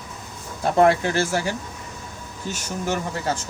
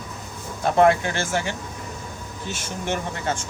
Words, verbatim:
তারপর একটা ড্রেস দেখেন কি সুন্দরভাবে কাজ